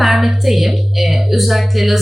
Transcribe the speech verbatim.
vermekteyim. Ee, özellikle